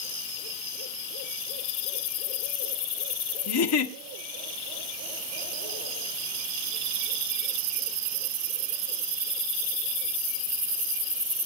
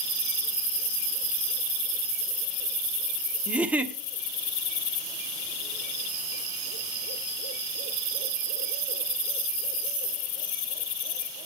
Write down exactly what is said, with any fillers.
(no speech)